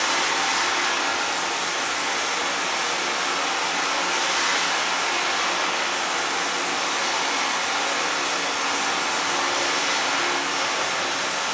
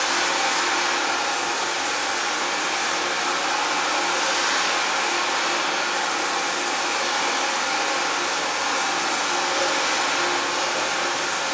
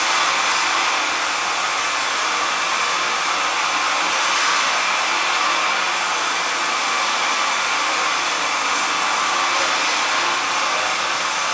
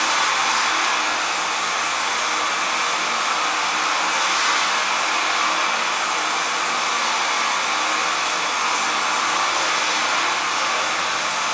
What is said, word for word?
(no speech)